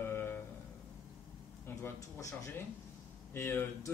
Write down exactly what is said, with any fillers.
Euh, on doit tout recharger et euh,